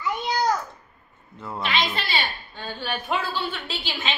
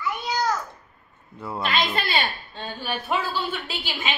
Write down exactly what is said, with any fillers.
જો કાઈ છે ને થોડું કમ થોડું ડીકી